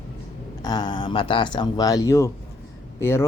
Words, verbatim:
uh, mataas ang value. Pero